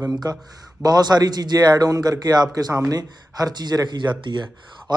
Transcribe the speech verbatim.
का बहुत सारी चीज़ें ऐड ऑन करके आपके सामने हर चीज़ रखी जाती है। और